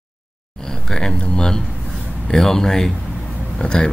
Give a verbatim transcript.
Các em thân mến, thì hôm nay thầy